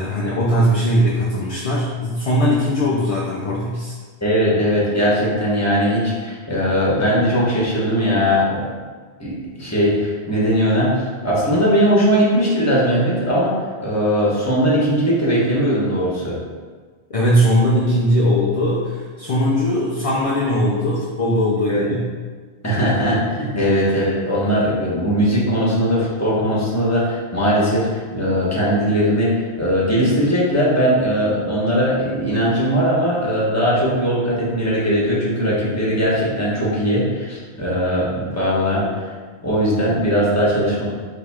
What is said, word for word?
Hani o tarz bir şeyle katılmışlar. Sondan ikinci oldu zaten Portekiz. Evet, evet, gerçekten yani hiç e, ben de çok şaşırdım ya. Şey, ne deniyor ona? Aslında da benim hoşuma gitmişti biraz Mehmet ama e, sondan ikincilik de beklemiyordum doğrusu. Evet, sondan ikinci oldu. Sonuncu San Marino oldu. Futbolda olduğu gibi. Evet, evet, onlar e, bu müzik konusunda da futbol konusunda da maalesef e, kendilerini e, geliştirecekler. Ben e, onlara inancım var ama e, daha çok yol kat etmeleri gerekiyor. Çünkü rakipleri gerçekten çok iyi. E, Valla o yüzden biraz daha çalışmak